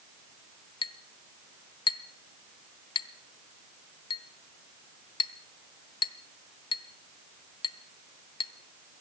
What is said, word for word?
(no speech)